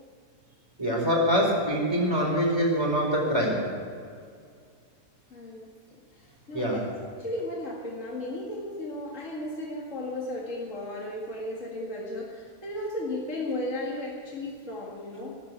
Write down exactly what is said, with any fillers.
Yeah, for us, eating non-veg is one of the crime. Understood. No, like Yeah. actually, what happened now? Many things, you know, I understand you follow a certain god or you're following a certain culture, but it also depends where are you actually from, you know.